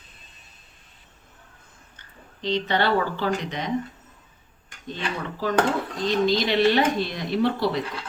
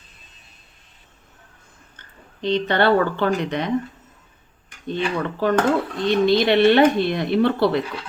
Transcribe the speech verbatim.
ಈ ಥರ ಒಡ್ಕೊಂಡಿದೆ. ಈ ಒಡ್ಕೊಂಡು ಈ ನೀರೆಲ್ಲ ಇಮ್ರ್ಕೋಬೇಕು.